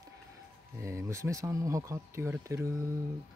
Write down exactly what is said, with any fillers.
えー、娘さんのお墓って言われてる